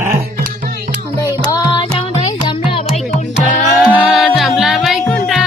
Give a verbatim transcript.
Jamla Vaikuntha Jamla Vaikuntha